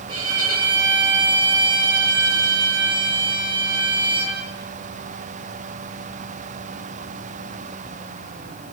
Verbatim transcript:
(no speech)